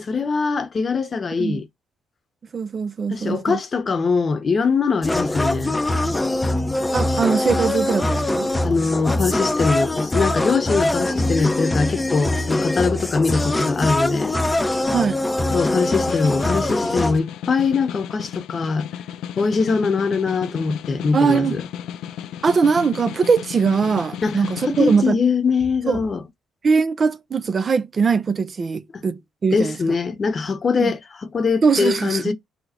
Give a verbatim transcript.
それは手軽さがいうん。い。そうそうそう私、そうお菓そ子とかもいろんなのありますよね。う。あ、あの、生活クラブですか？あの、パウチシステムの、なんか両親がパウチシステムやってるから結構、そのカタログとか見ることがあるので、はそう、パウチシステムも、パウチシステムもいっぱいなんかお菓子とか、美味しそうなのあるなと思って見い。てあ、ありまます。あとなんか、ポテチが、あ、なんかそポれこそテまチた、有名そう、そう。添加物が入ってないポテチ売ってるじでゃないですすか。ね。なんか箱うんで、箱で売っそうてそうるそう感そう。じ。